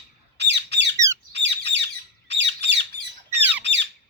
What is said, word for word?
(no speech)